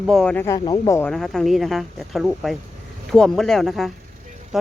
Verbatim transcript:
บ่อนะคะหนองบ่อนะคะทางนี้นะคะแต่ทะลุไปท่วมหมดแล้วนะคะ